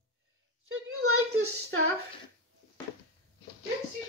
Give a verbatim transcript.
Said, you like this stuff? Yes, you